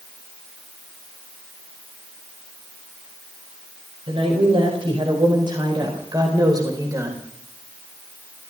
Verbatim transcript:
The night we left, he had a woman tied up. God knows what he done.